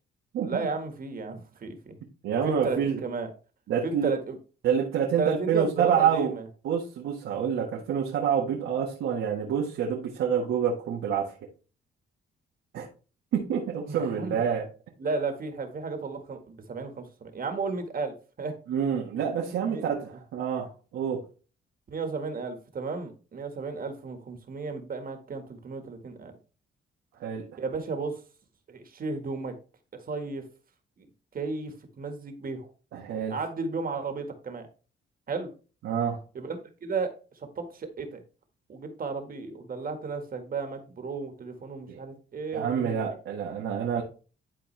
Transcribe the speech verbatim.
لا يا عم، في يا عم، في في يا عم في ب ما تلاتين فيش. كمان. ده في ب تلاتين. ده اللي ب تلاتين ده تلاتين ده اصدارات ألفين وسبعة و... قديمه. بص بص هقول لك ألفين وسبعة وبيبقى اصلا يعني بص يا دوب بيشغل جوجل كروم بالعافيه. اقسم بالله. لا لا، في ح- في حاجات والله ب سبعين و خمسة وسبعين يا عم، قول مية ألف. امم لا بس يا عم بتاعت اه اوه. مية وسبعين ألف تمام، مية وسبعين ألف من خمسمية متبقي معاك كام؟ تلتمية وتلاتين ألف. حلو. يا باشا بص، شيل هدومك، صيف، كيف تمزج بيهم، حلو. عدل بيهم عربيتك كمان. حلو. اه. يبقى انت كده شطبت شقتك، وجبت عربية، ودلعت نفسك بقى ماك برو وتليفون ومش عارف يا ايه عم لا والدنيا. لا، انا انا